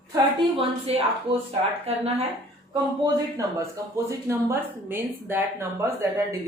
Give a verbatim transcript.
इकतीस से आपको स्टार्ट करना है। Composite numbers, composite numbers means that numbers that are